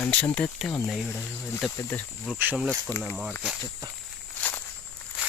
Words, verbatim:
మనిషి అంత ఎత్తే ఉన్నాయి ఇక్కడ, ఎంత పెద్ద వృక్షం లెక్క ఉన్నాయి మామిడికాయ చెట్టు.